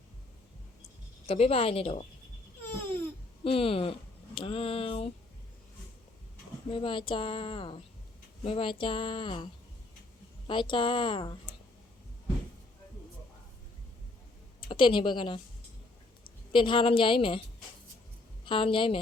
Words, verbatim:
ก็บ๊ายบายเลยดอกอืมอ้าวบ๊ายบายจ้าบ๊ายบายจ้าบายจ้าเอาเต้นให้เบิ่งกันนะเต้นทาลำไยไหมทาลำไยไหม